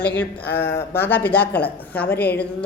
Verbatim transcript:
അല്ലെങ്കിൽ മാതാപിതാക്കൾ അവരെഴുതുന്ന